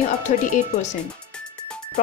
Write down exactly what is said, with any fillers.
up thirty-eight percent.